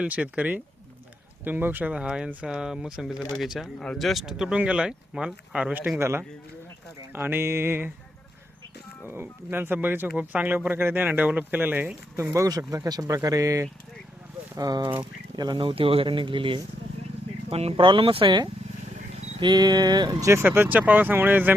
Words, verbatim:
शेतकरी तुम्ही बघू शकता हा यांचा मोसंबीचा बगीचा जस्ट तुटून गेला आहे, माल हार्वेस्टिंग झाला आणि त्यांचा बगीचा खूप चांगल्या प्रकारे त्याने डेव्हलप केलेला आहे। तुम्ही बघू शकता कशा प्रकारे याला नवती वगैरे निघलेली आहे, पण प्रॉब्लेम असा आहे की जे सततच्या पावसामुळे